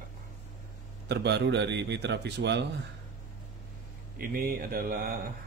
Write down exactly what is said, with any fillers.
terbaru dari Mitra Visual. Ini adalah